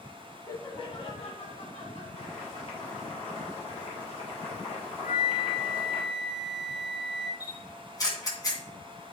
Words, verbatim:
(no speech)